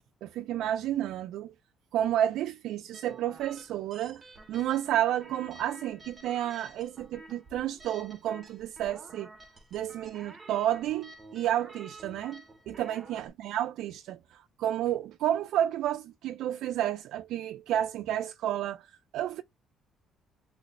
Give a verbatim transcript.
Eu fico imaginando como é difícil ser professora numa sala como assim, que tenha esse tipo de transtorno, como tu dissesse, desse menino Todd e autista, né? E também tinha, tem autista. Como, como foi que você que tu fizesse que, que assim que a escola eu